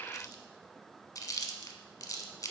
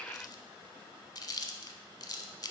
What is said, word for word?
(no speech)